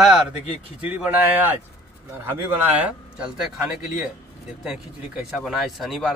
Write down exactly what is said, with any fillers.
यार देखिए खिचड़ी बनाए हैं आज, हम ही बनाए हैं। चलते हैं खाने के लिए, देखते हैं खिचड़ी कैसा बना है। शनिवार